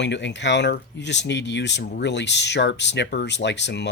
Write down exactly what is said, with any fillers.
going to encounter. You just need to use some really sharp snippers, like some